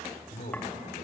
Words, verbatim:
No.